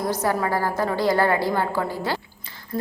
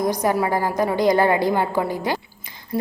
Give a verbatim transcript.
ನೀರು ಸಾರು ಮಾಡೋಣ ಅಂತ ನೋಡಿ ಎಲ್ಲ ರೆಡಿ ಮಾಡ್ಕೊಂಡಿದ್ದೆ.